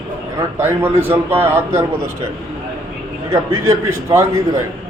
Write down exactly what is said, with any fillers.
ಏನೋ ಟೈಮಲ್ಲಿ ಸ್ವಲ್ಪ ಆಗ್ತಾ ಇರ್ಬೋದು ಅಷ್ಟೇ. ಈಗ ಬಿ ಜೆ ಪಿ ಸ್ಟ್ರಾಂಗ್ ಇದ್ರೆ